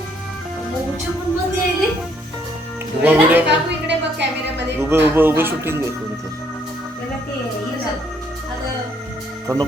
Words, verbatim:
इकडे बघ कॅमेऱ्यामध्ये उभं उभं उभं शूटिंग घे.